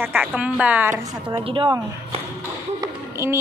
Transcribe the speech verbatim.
Kakak kembar, satu lagi dong. Ini